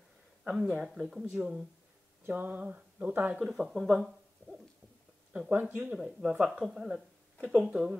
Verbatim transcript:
âm nhạc lễ cúng dường cho lỗ tai của Đức Phật vân vân, quán chiếu như vậy. Và Phật không phải là cái tôn tượng